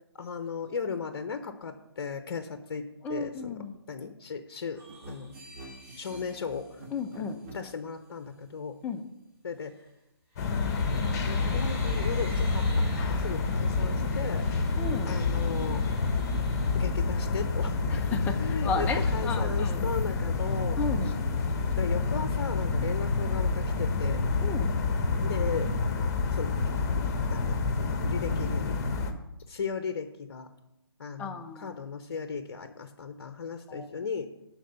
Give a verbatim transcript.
あの、夜までね、かかって警察行っうて、その、ん。何ししゅあの、証明書をうんうん。出してもらったんだけど、うん。それで、まあ、とりあえず夜遅かったからすぐ解散して、うん。あの、元気出してとまあね。言って解散したんだけど、うん。うん。で翌朝なんか連絡がまた来てて、うん。で、その、何履歴に、使用履歴が、あの、カードあの使用履歴がありましたみたいな話と一緒に、